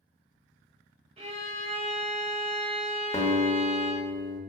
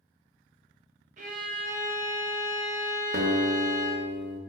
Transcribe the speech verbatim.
(no speech)